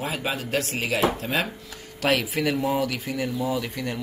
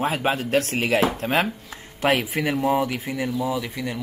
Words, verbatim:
واحد بعد الدرس اللي جاي. تمام؟ طيب فين الماضي فين الماضي فين الماضي